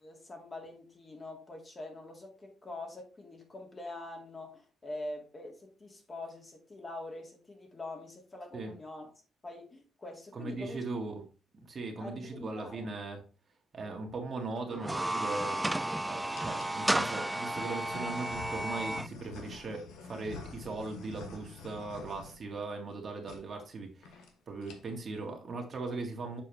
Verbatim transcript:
San Valentino, poi c'è non lo so che cosa, e quindi il compleanno, eh, eh, se ti sposi, se ti laurei, se ti diplomi, se fai la Sì. comunione, se fai questo, e Come quindi dici cominci tu, sì, come a dici tu, alla diventare. fine è un po' monotono oppure, cioè, nel senso, visto che le persone hanno tutto, ormai si preferisce fare i soldi, la busta classica, in modo tale da levarsi proprio il pensiero. Un'altra cosa che si fa